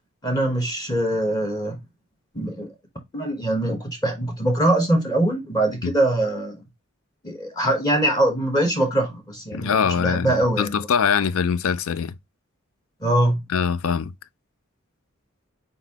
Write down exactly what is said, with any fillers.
انا مش آه، تقريباً يعني ما كنتش بحب، كنت بكرهها اصلا في الاول، وبعد كده ح- يعني ع- ما بقتش بكرهها، بس يعني ما كنتش اه، بحبها قوي يعني. استلطفتها يعني في المسلسل يعني. اه اه، فاهمك.